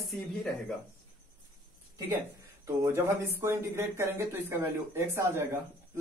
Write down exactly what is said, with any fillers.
सी भी रहेगा। ठीक है, तो जब हम इसको इंटीग्रेट करेंगे तो इसका वैल्यू एक्स आ जाएगा।